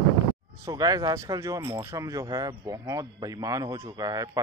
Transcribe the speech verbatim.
So guys आजकल जो मौसम जो है बहुत बेईमान हो चुका है।